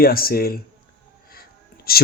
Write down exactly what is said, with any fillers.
असेल